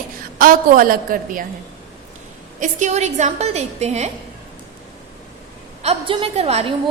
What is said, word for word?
अ को अलग कर दिया है। इसकी और एग्जाम्पल देखते हैं। अब जो मैं करवा रही हूँ वो